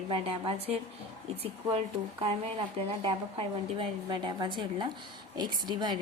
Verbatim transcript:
bye डॅबा Z is equal to काय मिळेल आपल्याला, डॅबा five one divided by डॅबा झेडला x divided